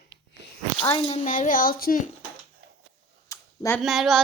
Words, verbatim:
Aynen Merve Altın. Ben Merve